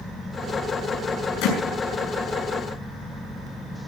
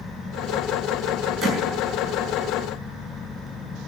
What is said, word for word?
(no speech)